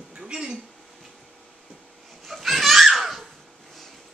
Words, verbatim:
Go get him.